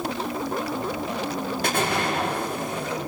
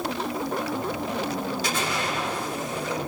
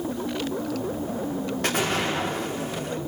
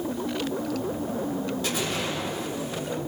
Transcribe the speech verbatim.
(no speech)